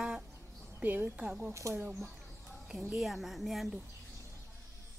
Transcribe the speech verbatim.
pewe kago kwelo bo kengi ya ma miando